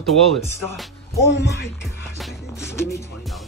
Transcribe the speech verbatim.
The wallet. Stop. Oh my gosh. Give me twenty dollars.